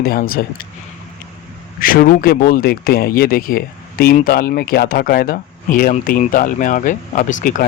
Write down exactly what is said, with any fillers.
ध्यान से शुरू के बोल देखते हैं। ये देखिए तीन ताल में क्या था कायदा, ये हम तीन ताल में आ गए। अब इसकी